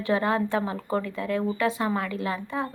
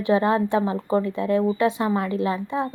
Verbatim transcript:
ಜ್ವರ ಅಂತ ಮಲ್ಕೊಂಡಿದ್ದಾರೆ, ಊಟ ಸಹ ಮಾಡಿಲ್ಲ ಅಂತ